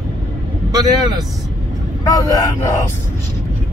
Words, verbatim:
Bananas. Bananas.